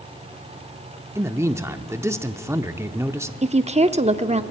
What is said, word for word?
In the meantime, the distant thunder gave notice. If you care to look around...